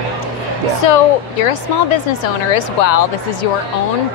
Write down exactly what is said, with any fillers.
Yeah. So you're a small business owner as well. This is your own